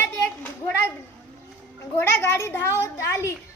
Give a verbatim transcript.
एक घोडा घोडा गाडी धावत आली